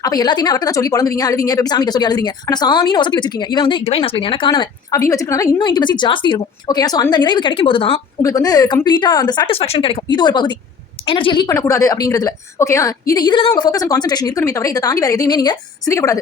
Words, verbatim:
அப்ப எல்லாத்தையுமே அவர்கிட்ட தான் சொல்லி புலம்புவீங்க, அழுவீங்க, எப்படி சாமிகிட்ட சொல்லி அழுவீங்க. ஆனா சாமின்னு வசதி வச்சிருக்கீங்க, இவன் வந்து டிவைன் மாஸ்குலின் எனக்கானவன் அப்படின்னு வச்சிருக்கனால இன்னும் இன்டிமசி ஜாஸ்தி இருக்கும். ஓகே, ஸோ அந்த நிறைவு கிடைக்கும் போது தான் உங்களுக்கு வந்து கம்ப்ளீட்டா அந்த சாட்டிஸ்ஃபேக்ஷன் கிடைக்கும். இது ஒரு பகுதி, எனர்ஜியை லீக் பண்ணக்கூடாது அப்படிங்கிறதுல. ஓகே, இது இதுல தான் உங்க ஃபோக்கஸ் அண்ட் கான்சன்ட்ரேஷன் இருக்கணுமே தவிர இதை தாண்டி வேற எதையுமே நீங்க சிந்திக்கக்கூடாது.